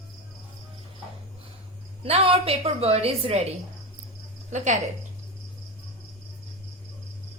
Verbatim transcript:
Now our paper bird is ready. Look at it.